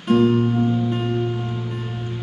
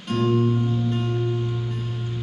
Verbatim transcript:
(no speech)